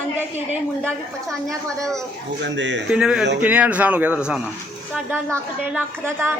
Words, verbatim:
ਕਹਿੰਦੇ ਕਿਹੜੇ ਮੁੰਡਾ ਵੀ ਪਛਾਣਿਆ ਪਰ ਉਹ ਕਹਿੰਦੇ ਕਿੰਨੇ ਕਿੰਨੇ ਨੁਕਸਾਨ ਹੋ ਗਿਆ ਤੁਹਾਡਾ ਸਾਨਾ? ਸਾਡਾ ਲੱਖ ਡੇਢ ਲੱਖ ਦਾ ਤਾਂ